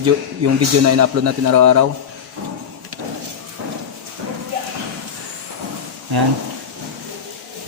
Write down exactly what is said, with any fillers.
Video, yung video na ina-upload natin araw-araw. Ayan.